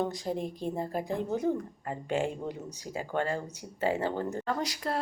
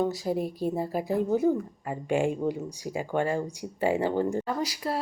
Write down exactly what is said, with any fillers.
সংসারে কেনাকাটাই বলুন আর ব্যয় বলুন সেটা করা উচিত, তাই না বন্ধু? নমস্কার।